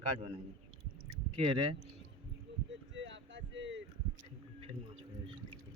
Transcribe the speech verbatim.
কাটবে না কে রে